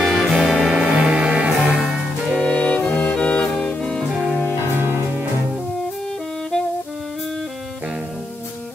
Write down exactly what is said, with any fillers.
(no speech)